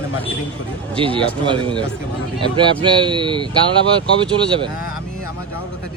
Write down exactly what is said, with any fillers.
Marketing করি। জি জি, আপনি marketing করেন। আপনি আপনার কানাডা কবে চলে যাবেন? আমি আমার যাওয়ার কথা